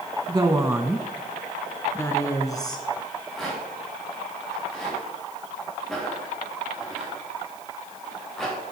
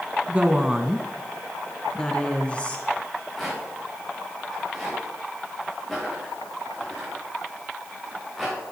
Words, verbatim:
go on. That is